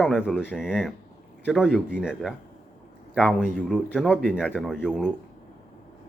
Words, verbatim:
ကြောင့်လဲဆိုလို့ရှိရင်ကျွန်တော်ယုံကြည်နေဗျာတာဝန်ယူလို့ကျွန်တော်ပညာကျွန်တော်ယုံလို့